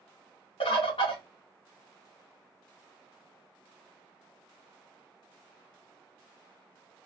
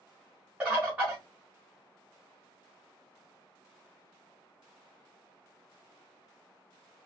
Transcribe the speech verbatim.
(no speech)